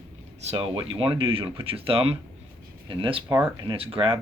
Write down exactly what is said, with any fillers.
So what you want to do is you want to put your thumb in this part and just grab